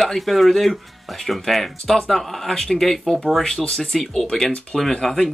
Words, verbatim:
Without any further ado, let's jump in. Starting out at Ashton Gate for Bristol City up against Plymouth. I think